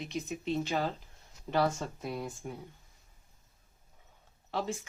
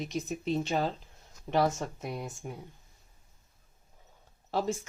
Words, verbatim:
तरीके से तीन चार डाल सकते हैं इसमें। अब इस